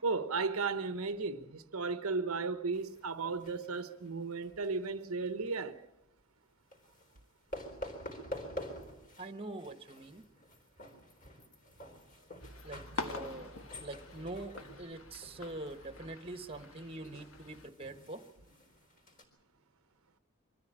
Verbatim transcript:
Oh, I can imagine. Historical biopics about the such monumental events rarely help. I know what you mean. Like, uh, like no, it's uh, definitely something you need to be prepared for.